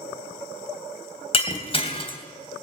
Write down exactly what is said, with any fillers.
(no speech)